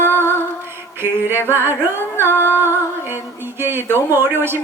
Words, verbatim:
그래 바로 너. 이게 너무 어려우신